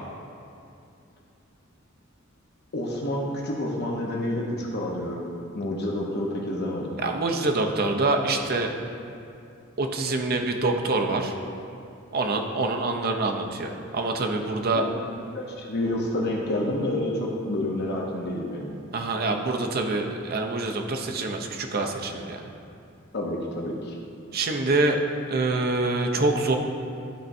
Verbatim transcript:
Osman, Küçük Osman nedeniyle buçuk A diyorum. Mucize Doktor'u pek izlemedim. Ya Mucize Doktor'da işte otizmli bir doktor var. Onun, onun anılarını anlatıyor. Ama tabii burada Gerçi Reels'ta denk geldim de öyle çok bölümleri hakim değilim benim. aha, ya burada tabii yani Mucize Doktor seçilmez. Küçük A seçildi yani. Tabii ki tabii ki. Şimdi eee, çok zor